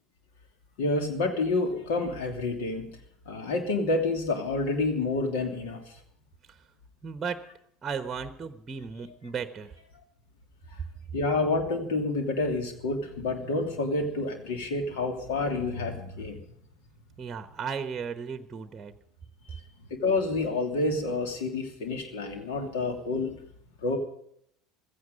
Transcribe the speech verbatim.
Yes, but you come every day. Uh, I think that is already more than enough. But I want to be mo- better. Yeah, wanting to be better is good, but don't forget to appreciate how far you have came. Yeah, I rarely do that. Because we always uh, see the finish line, not the whole road.